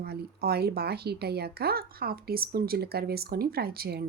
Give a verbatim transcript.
Oil బాగా heat అయ్యాక half tea spoon జీలకర్ర వేసుకొని ఫ్రై చేయండి.